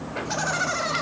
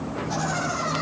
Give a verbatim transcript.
(no speech)